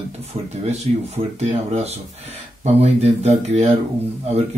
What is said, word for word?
Un fuerte beso y un fuerte abrazo. Vamos a intentar crear un... a ver qué